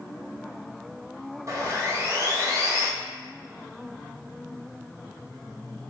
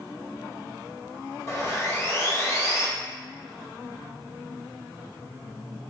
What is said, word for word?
(no speech)